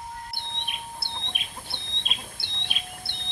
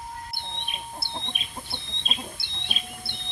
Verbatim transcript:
(no speech)